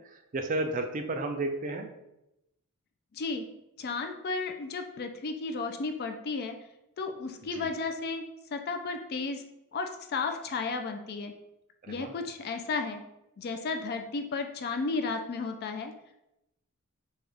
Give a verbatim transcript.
जैसे धरती पर हम देखते हैं। जी, चाँद पर जब पृथ्वी की रोशनी पड़ती है, तो उसकी जी। वजह से सतह पर तेज और साफ छाया बनती है। अरे यह वाह! कुछ ऐसा है, जैसा धरती पर चाँदनी रात में होता है।